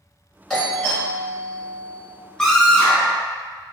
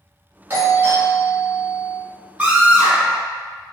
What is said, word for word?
(no speech)